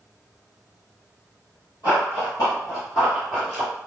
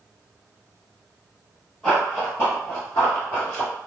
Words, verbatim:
(no speech)